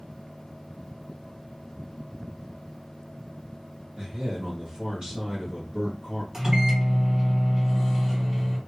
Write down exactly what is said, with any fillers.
Ahead on the far side of a burnt car.